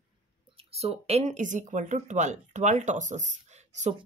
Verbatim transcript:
So n is equal to twelve. twelve tosses. So